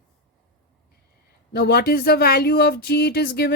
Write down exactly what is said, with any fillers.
Now what is the value of G? It is given